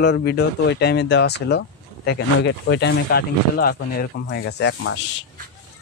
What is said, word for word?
Video তো ওই টাইমে দেওয়া ছিল, দেখেন ওই টাইমে কাটিং ছিল, এখন এরকম হয়ে গেছে এক মাস।